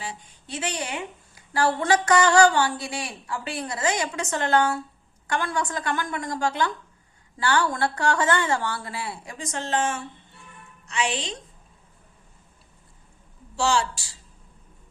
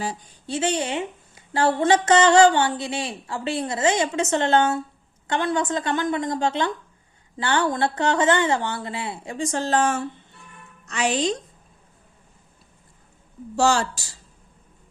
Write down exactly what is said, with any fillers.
இதையே நான் உனக்காக வாங்கினேன் அப்படிங்கிறத எப்படி சொல்லலாம்? கமெண்ட் பாக்ஸில் கமெண்ட் பண்ணுங்க பார்க்கலாம். நான் உனக்காக தான் இதை வாங்கினேன் எப்படி சொல்லலாம்? ஐ bought